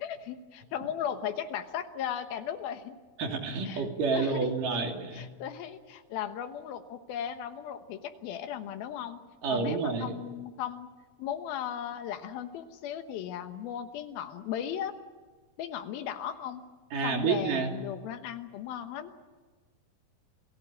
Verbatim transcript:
Rau muống luộc thì chắc đặc sắc ờ, cả nước rồi. Ok luôn rồi. Tôi thấy làm rau muống luộc ok, rau muống luộc thì chắc dễ rồi mà đúng không? Còn Ờ nếu đúng mà rồi. không không muốn ờ, lạ hơn chút xíu thì à, mua cái ngọn bí á, bí ngọn bí đỏ không? À Xong biết về nè. luộc lên ăn cũng ngon lắm.